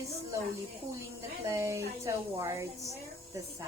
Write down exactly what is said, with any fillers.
Slowly pulling the clay towards the side.